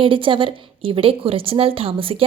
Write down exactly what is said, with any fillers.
പേടിച്ചവർ ഇവിടെ കുറച്ചുനാൾ താമസിക്കാൻ